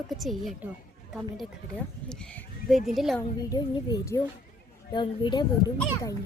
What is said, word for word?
ഒക്കെ ചെയ്യാം കേട്ടോ, കമൻ്റൊക്കെ ഇടുക. അപ്പോൾ ഇതിൻ്റെ ലോങ് വീഡിയോ ഇനി വരും, ലോങ് വീഡിയോ വിടും കഴിഞ്ഞു.